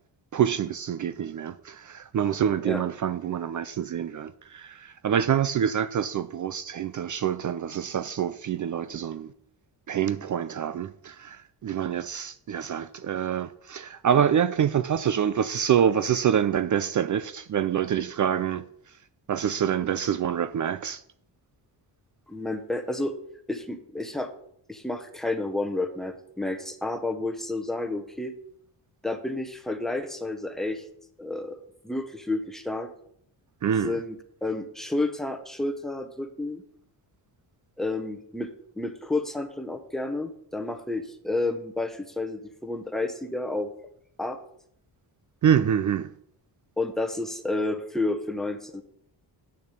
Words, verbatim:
pushen bis zum geht nicht mehr. Man muss immer mit dem ja. anfangen, wo man am meisten sehen will. Aber ich meine, was du gesagt hast, so Brust, hintere Schultern, das ist das, wo viele Leute so einen Painpoint haben, wie man jetzt ja sagt. Äh, aber ja, klingt fantastisch. Und was ist so, was ist so dein, dein bester Lift, wenn Leute dich fragen, was ist so dein bestes One-Rep-Max? Mein Be also ich, ich habe, ich mache keine One-Rep-Max, aber wo ich so sage, okay, da bin ich vergleichsweise echt äh, wirklich, wirklich stark, mm. sind ähm, Schulter, Schulterdrücken ähm, mit, mit Kurzhanteln auch gerne. Da mache ich ähm, beispielsweise die fünfunddreißiger auf acht mm-hmm. und das ist äh, für, für neunzehn.